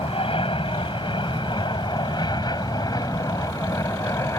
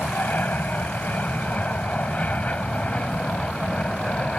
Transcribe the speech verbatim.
(no speech)